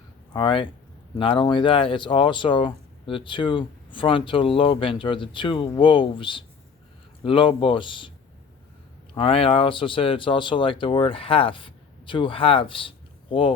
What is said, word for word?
All right. Not only that, it's also the two frontal lobens, or the two wolves, lobos. All right. I also said it's also like the word half, two halves, wolf.